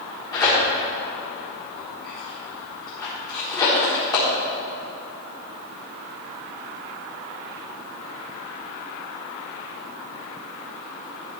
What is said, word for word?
(no speech)